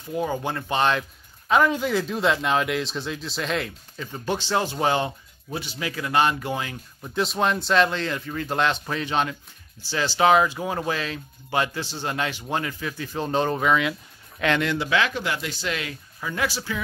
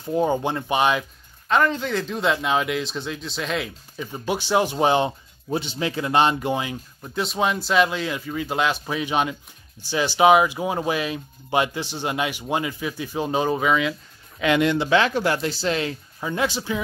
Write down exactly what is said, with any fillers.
four or one in five. I don't even think they do that nowadays because they just say, hey, if the book sells well, we'll just make it an ongoing. But this one, sadly, if you read the last page on it, it says stars going away. But this is a nice one in fifty Phil Noto variant. And in the back of that, they say her next appearance